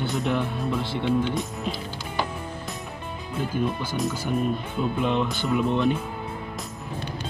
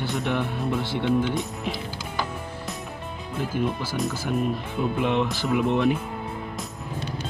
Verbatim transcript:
Saya sudah bersihkan tadi. Kita tengok kesan-kesan sebelah sebelah bawah nih.